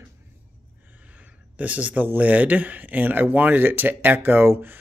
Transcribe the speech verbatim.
This is the lid, and I wanted it to echo